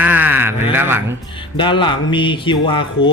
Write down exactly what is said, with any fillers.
อ่าด้านหลังด้านหลังมี คิว อาร์ code